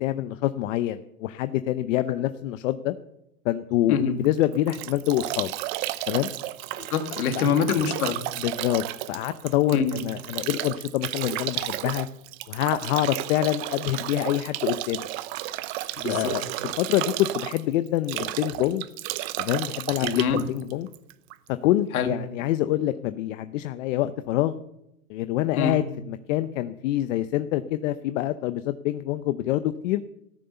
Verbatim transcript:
تعمل نشاط معيّن وحد تاني بيعمل نفس النشاط ده، فأنتم اهم. بنسبة كبيرة احتمال تبقوا صحاب، تمام؟ بالضبط، الاهتمامات المشتركة. بالضبط، فقعدت أدوّر أنا إمم. أنا إيه الأنشطة مثلًا اللي أنا باحبها وها هاعرف فعلًا أبهر بيها أي حد قدّامي. بالضبط. ففي الفترة دي كنت باحب جدًا البينج بونج تمام، باحب ألعب جدًا بينج اهم. بونج، فكنت حلو. يعني عايز أقول لك ما بيعدّيش عليّا وقت فراغ غير وأنا قاعد في إمم. المكان كان في زي center كده فيه بقى ترابيزات بينج بونج وبلياردو كتير